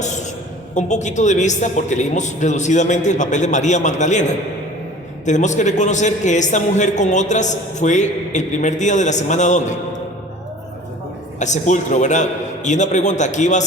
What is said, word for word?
un poquito de vista porque leímos reducidamente el papel de María Magdalena. Tenemos que reconocer que esta mujer con otras fue el primer día de la semana, ¿dónde? Al sepulcro, ¿verdad? Y una pregunta, ¿aquí iba a